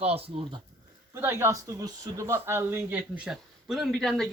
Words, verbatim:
qalsın orada. Bu da yastıq üstüdür. Bax əlliyin yetmişə. Bunun bir dənə də